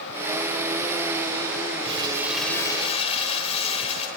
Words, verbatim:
(no speech)